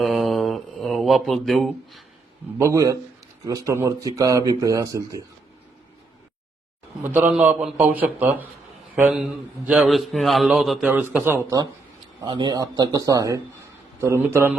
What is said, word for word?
वापस देऊ. बघूयात कस्टमरची काय अभिप्राय असेल ते. मित्रांनो, आपण पाहू शकता फॅन ज्यावेळेस मी आणला होता त्यावेळेस कसा होता आणि आता कसा आहे. तर मित्रांनो,